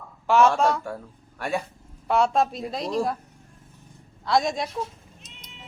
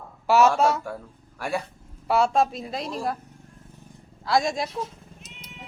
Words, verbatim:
ਪਾਤਾ ਨੂੰ ਆ ਜਾ ਪਾਤਾ ਪੀਂਦਾ ਹੀ ਨਹੀਂਗਾ ਆ ਜਾ ਜੈਕੂ